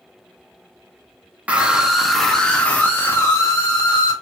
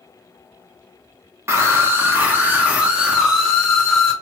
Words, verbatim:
(no speech)